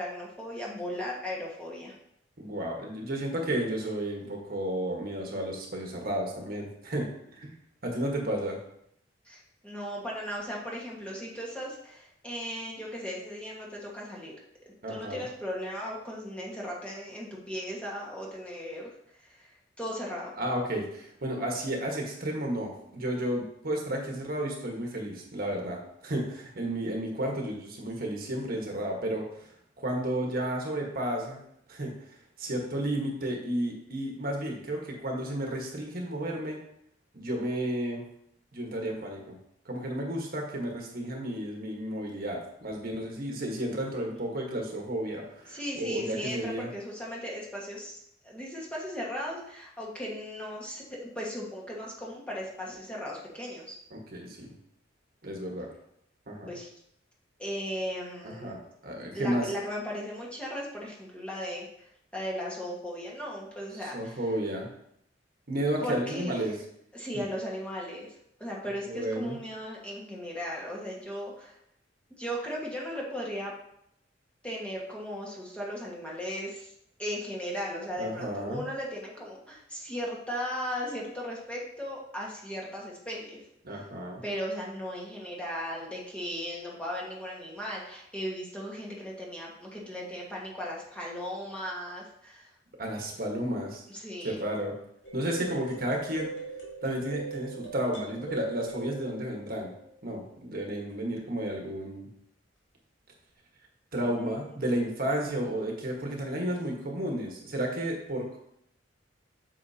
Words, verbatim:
Aracnofobia, volar, aerofobia. Wow, yo siento que yo soy un poco miedoso a los espacios cerrados también. ¿A ti no te pasa? No, para nada. O sea, por ejemplo, si tú estás, eh, yo qué sé, ese día no te toca salir, tú no tienes Ajá. problema con encerrarte en, en tu pieza o tener todo cerrado. Ah, ok. Bueno, así a ese extremo no. Yo, yo puedo estar aquí encerrado y estoy muy feliz, la verdad. En mi, en mi cuarto yo estoy muy feliz siempre encerrado, pero cuando ya sobrepasa cierto límite y, y más bien creo que cuando se me restringe el moverme, yo me yo entraría en pánico. Como que no me gusta que me restrinjan mi, mi movilidad. Más bien no sé si, si, si entra dentro de un poco de claustrofobia Sí, o sí, ya sí que entra porque sería... es justamente espacios, dice espacios cerrados, aunque no sé, pues supongo que es más común para espacios cerrados pequeños. Ok, sí, es verdad. Ajá, Pues sí. Em, ajá. A ver, ¿qué la, la que más? me parece muy charra es, por ejemplo, la de la de la zoofobia. No, pues o sea, Zoofobia. Miedo a que a los porque animales. sí, a los animales. O sea, pero es que es como un Bueno, miedo en general. O sea, yo, yo creo que yo no le podría tener como susto a los animales en general. O sea, de pronto uno ajá, le tiene como cierta, cierto respeto a ciertas especies. ajá. Pero, o sea, no en general, de que no pueda haber ningún animal. He visto gente que le tenía, que le tiene pánico a las palomas. A las palomas. Qué Sí. raro. No sé si como que cada quien también tiene, tiene su trauma. Siento que la- las fobias de dónde vendrán. No, deben venir como de algún trauma de la infancia o de qué, porque también hay unas muy comunes. ¿Será que por